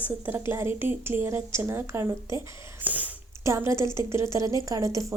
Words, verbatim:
So ಈ ಥರ clarity ಕ್ಲಿಯರಾಗಿ ಚೆನ್ನಾಗಿ ಕಾಣುತ್ತೆ. ಕ್ಯಾಮ್ರಾದಲ್ಲಿ ತೆಗೆದಿರೋ ಥರನೇ ಕಾಣುತ್ತೆ ಫೋಟೋ.